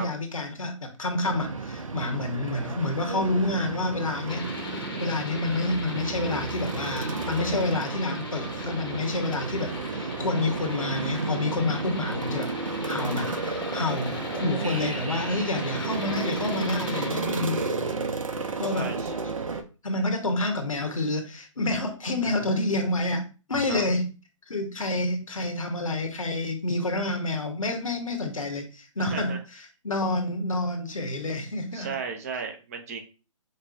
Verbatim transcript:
ยาพิการก็แบบค่ำๆอ่ะหมาเหมือนเหมือนเหมือนว่าเขารู้งานว่าเวลาเนี้ยเวลานี้มันไม่มันไม่ใช่เวลาที่แบบว่ามันไม่ใช่เวลาที่ร้านเปิดก็มันไม่ใช่เวลาที่แบบควรมีคนมาเนี้ยพอมีคนมาปุ๊บหมาจะแบบเห่านะเห่าขู่คนเลยแบบว่าเอ้ยอย่าอย่าเข้ามานะอย่าเข้ามานะก็แบบถ้ามันก็จะตรงข้ามกับแมวคือแมวให้แมวตัวที่เลี้ยงไว้อ่ะไม่เลยคือใครใครทำอะไรใครมีคนมาแมวไม่ไม่ไม่สนใจเลยนอนนอนนอนเฉยเลยใช่ใช่มันจริง